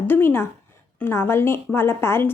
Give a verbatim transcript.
వద్దు మీనా, నా వల్లనే వాళ్ళ పేరెంట్స్